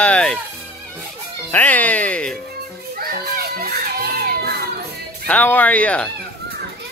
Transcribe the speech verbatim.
Hey! Hey! How are ya?